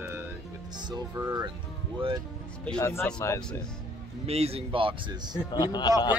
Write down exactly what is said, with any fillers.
the, with the silver and the wood. That's amazing. Amazing boxes.